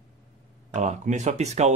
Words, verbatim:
Olha lá, começou a piscar o